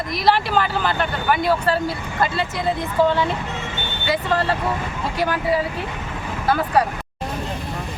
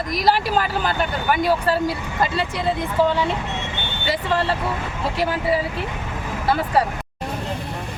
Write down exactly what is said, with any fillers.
ఇలాంటి మాటలు మాట్లాడతారు. బండి ఒకసారి మీరు కఠిన చర్య తీసుకోవాలని ప్రెస్ వాళ్లకు, ముఖ్యమంత్రి గారికి నమస్కారం.